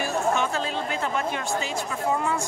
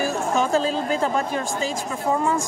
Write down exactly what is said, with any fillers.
Talk a little bit about your stage performance.